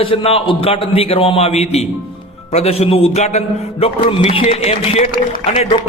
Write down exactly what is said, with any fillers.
પ્રદર્શનના ઉદ્ઘાટનથી કરવામાં આવી હતી. પ્રદર્શનનું ઉદ્ઘાટન ડોક્ટર મિશેલ એમ શેઠ અને ડોક્ટર